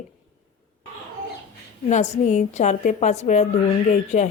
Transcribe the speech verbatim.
नाचणी चार ते पाच वेळा धुवून घ्यायची आहे.